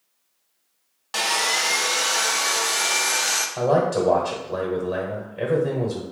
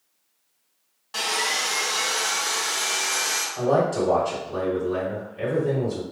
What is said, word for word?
I liked to watch it play with Lena. Everything was